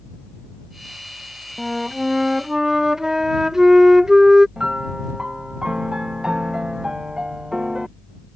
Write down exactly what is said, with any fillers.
(no speech)